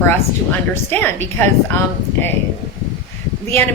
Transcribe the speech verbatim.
for us to understand, because um, a, the enemy